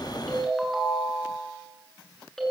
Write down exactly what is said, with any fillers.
(no speech)